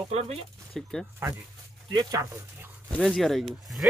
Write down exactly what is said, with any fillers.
Colour भैया, ठीक है। हाँ जी, ये चार कलर। रेंज क्या रहेगी?